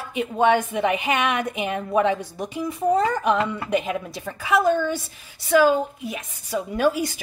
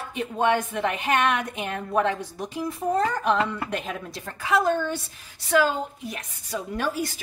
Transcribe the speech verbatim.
it was that I had and what I was looking for. Um, they had them in different colors. So yes, so no Easter.